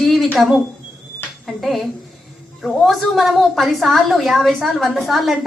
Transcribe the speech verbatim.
జీవితము అంటే రోజు మనము పది సార్లు యాభై సార్లు వంద సార్లు అంటే